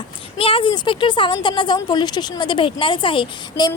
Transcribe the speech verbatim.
मी आज इन्स्पेक्टर सावंतांना जाऊन पोलीस स्टेशनमध्ये भेटणारच आहे. नेम